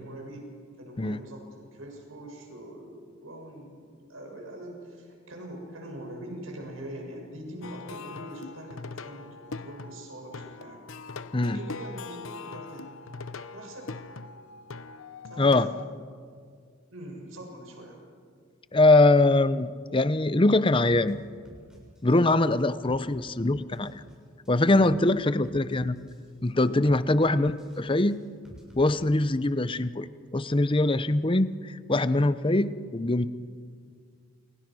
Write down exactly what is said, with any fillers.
إمم. بالضبط كريس بوش وبراون آآ يعني كانوا كانوا مرعبين كجماهيرية، يعني دي دي من أكتر الأغاني اللي شُفتها كانت بتخوّف بتخوّف الصالة بشكل عام. ممكن إمم. نقدر نقول دلوقتي راح صدمة، صدمة شوية. آه. إمم، صدمة دي شوية. آمم، يعني لوكا كان عيان. برون عمل أداء خرافي بس لوكا كان عيان. وعلى فكرة أنا قُلت لك فاكر قُلت لك إيه أنا؟ أنت قُلت لي محتاج واحد منهم يبقى فايق وأوستن ريفز يجيب العشرين بوينت. أوستن ريفز جاب العشرين بوينت، واحد منهم فايق والجيم